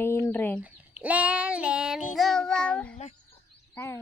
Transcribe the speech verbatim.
Rain, rain. Rain, rain, go.